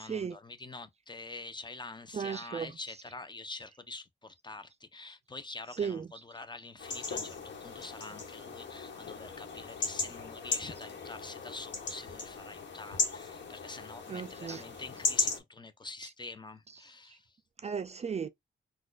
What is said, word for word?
non Sì. dormi di notte, c'hai l'ansia, Certo. eccetera, io cerco di supportarti. Poi è chiaro che non Sì. può durare all'infinito, a un certo punto sarà anche lui a dover capire che se non riesce ad aiutarsi da solo si deve far aiutare, perché se no mette Okay. veramente in crisi tutto un ecosistema. Eh sì.